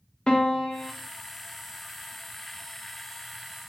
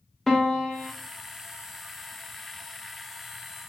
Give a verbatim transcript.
(no speech)